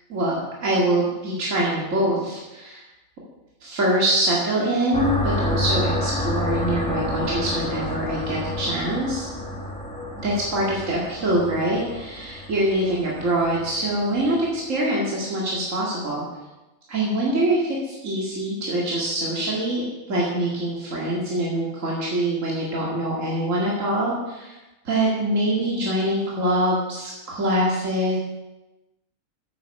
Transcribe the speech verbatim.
Well, I will be trying both. First, settle in, but also explore nearby countries whenever I get a chance. That's part of the appeal, right? You're living abroad, so why not experience as much as possible? I wonder if it's easy to adjust socially, like making friends in a new country when you don't know anyone at all. But maybe joining clubs, classes,